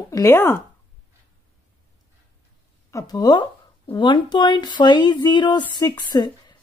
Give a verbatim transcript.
இல்லையா? அப்போ one point five zero six